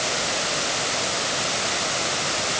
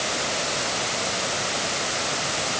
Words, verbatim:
(no speech)